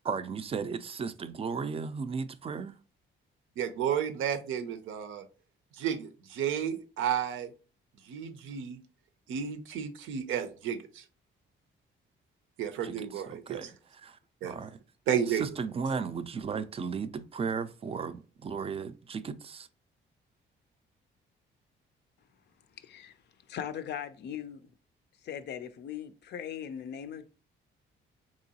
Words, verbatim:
Pardon, you said it's Sister Gloria who needs prayer? Yeah, Gloria, last name is uh, Jiggets. J I G G E T T S, Jiggets. Yeah, first name Gloria. Okay. Yes. Yeah. All right. Thank you. Sister Gwen, would you like to lead the prayer for Gloria Jiggets? Father God, you said that if we pray in the name of